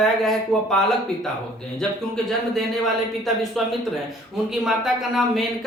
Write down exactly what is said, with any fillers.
बताया गया है कि वह पालक पिता होते हैं, जबकि उनके जन्म देने वाले पिता विश्वामित्र हैं। उनकी माता का नाम मेनका